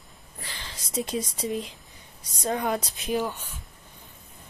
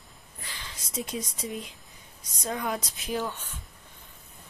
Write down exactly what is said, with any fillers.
stickers to be so hard to peel off.